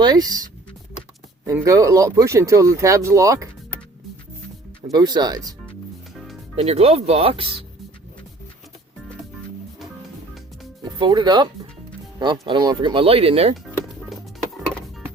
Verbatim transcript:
place and go push until the tabs lock on both sides. Then your glove box, you fold it up. Oh, I don't want to forget my light in there.